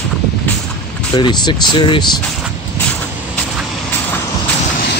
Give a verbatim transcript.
thirty-six series.